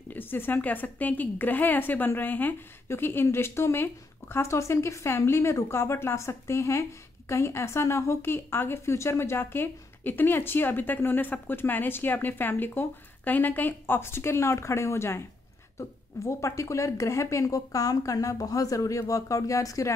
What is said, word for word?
जिसे हम कह सकते हैं कि ग्रह ऐसे बन रहे हैं जो कि इन रिश्तों में, खासतौर से इनकी फैमिली में रुकावट ला सकते हैं। कहीं ऐसा ना हो कि आगे फ्यूचर में जाके इतनी अच्छी अभी तक इन्होंने सब कुछ मैनेज किया अपने फैमिली को, कहीं ना कहीं ऑब्स्टिकल ना उठ खड़े हो जाएं। तो वो पर्टिकुलर ग्रह पे इनको काम करना बहुत ज़रूरी है। वर्कआउट या उसकी